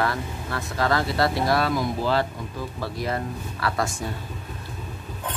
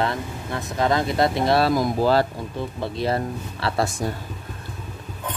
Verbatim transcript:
Nah, sekarang kita tinggal membuat untuk bagian atasnya.